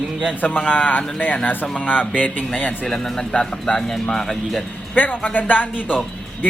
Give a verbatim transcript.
Yung yan sa mga ano na yan, ha, sa mga betting na yan, sila na nagtatakdaan yan mga kaibigan. Pero ang kagandahan dito,